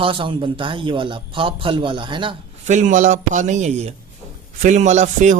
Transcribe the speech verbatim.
फा साउंड बनता है, ये वाला फा फल वाला है ना, फिल्म वाला फा नहीं है, ये फिल्म वाला फे